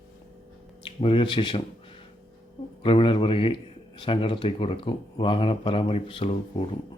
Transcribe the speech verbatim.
மிருகசீரிஷம் உறவினர் வருகை சங்கடத்தை கொடுக்கும். வாகன பராமரிப்பு செலவு கூடும்.